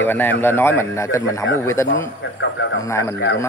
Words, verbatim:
Anh em lên nói mình kênh mình không có uy tín, hôm nay mình cũng nói